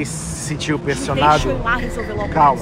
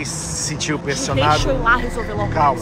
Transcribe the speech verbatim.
Se sentiu pressionado? Deixa eu lá resolver logo. Calma.